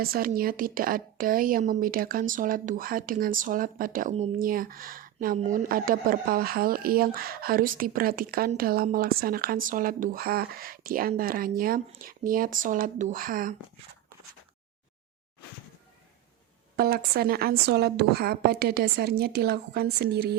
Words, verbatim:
Dasarnya tidak ada yang membedakan sholat duha dengan sholat pada umumnya. Namun ada beberapa hal yang harus diperhatikan dalam melaksanakan sholat duha. Di antaranya niat sholat duha. Pelaksanaan sholat duha pada dasarnya dilakukan sendiri